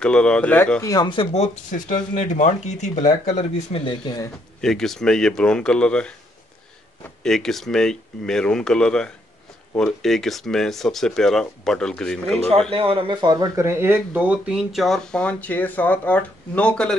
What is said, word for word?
Colour आ जाएगा। Black की हमसे बहुत सिस्टर्स ने डिमांड की थी, ब्लैक कलर भी इसमें लेके हैं। एक इसमें ये ब्राउन कलर है, एक इसमें मैरून कलर है और एक इसमें सबसे प्यारा बॉटल ग्रीन कलर है। स्क्रीनशॉट लें और हमें फॉरवर्ड करें। एक दो तीन चार पाँच छः सात आठ नौ कलर